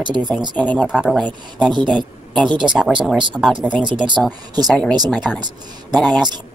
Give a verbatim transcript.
to do things in a more proper way than he did, and he just got worse and worse about the things he did, so he started erasing my comments. Then I asked